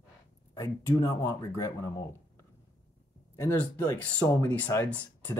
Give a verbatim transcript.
I do not want regret when I'm old. And there's like so many sides to